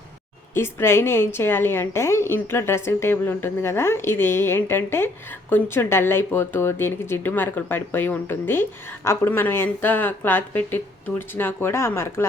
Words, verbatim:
ఈ స్ప్రేని ఏం చేయాలి అంటే ఇంట్లో డ్రెస్సింగ్ టేబుల్ ఉంటుంది కదా, ఇది ఏంటంటే కొంచెం డల్ అయిపోతూ దీనికి జిడ్డు మరకలు పడిపోయి ఉంటుంది. అప్పుడు మనం ఎంత క్లాత్ పెట్టి తుడిచినా కూడా ఆ మరకలు